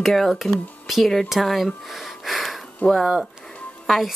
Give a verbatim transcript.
Girl, computer time. Well, I